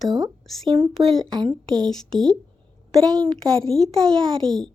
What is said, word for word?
సహాయంతో simple and tasty brain curry తయారీ.